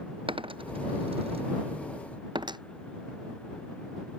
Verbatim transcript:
(no speech)